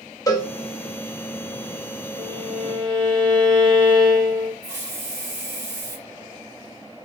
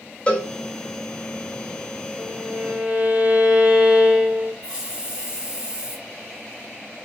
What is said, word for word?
(no speech)